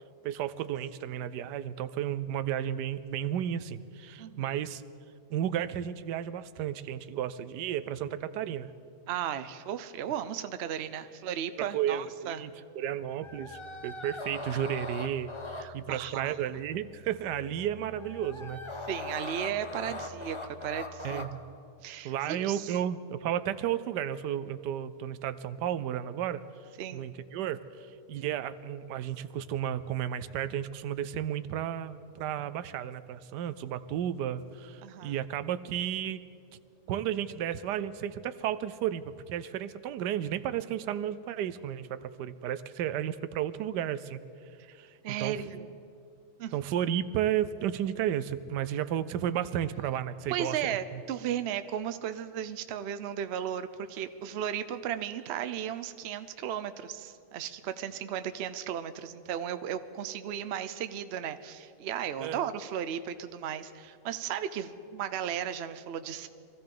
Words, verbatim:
O pessoal ficou doente também na viagem, então foi um, uma viagem bem, bem ruim, assim. Mas um lugar que a gente viaja bastante, que a gente gosta de ir, é para Santa Catarina. Ai, uf, eu amo Santa Catarina. Para Floripa, nossa. Florianópolis, foi perfeito, Jurerê, ir para as praias Aham. ali, ali é maravilhoso, né? Sim, ali é paradisíaco, é paradisíaco. É, lá Sim, eu, eu, eu falo até que é outro lugar, né? Eu, sou, eu tô, tô no estado de São Paulo, morando agora, no sim. interior, e é, a, a gente costuma, como é mais perto, a gente costuma descer muito pra, pra Baixada, né? Pra Santos, Ubatuba, e Aham. acaba que, que quando a gente desce lá, a gente sente até falta de Floripa, porque a diferença é tão grande, nem parece que a gente tá no mesmo país quando a gente vai pra Floripa, parece que a gente foi pra outro lugar, assim. Então, Sério. então Floripa eu te indicaria, você- mas você já falou que você foi bastante pra lá, né? Que você Pois gosta. é, tu vê, né, como as coisas a gente talvez não dê valor, porque o Floripa pra mim tá ali a uns quinhentos quilômetros, acho que quatrocentos e cinquenta, quinhentos quilômetros, então eu, eu consigo ir mais seguido, né? E ah, eu adoro É. Floripa e tudo mais, mas sabe que uma galera já me falou disso